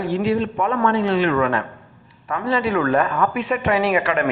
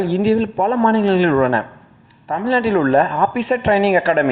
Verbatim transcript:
இந்தியாவில் பல மாநிலங்களில் உள்ளன. தமிழ்நாட்டில் உள்ள ஆபீசர் ட்ரைனிங் அகாடமி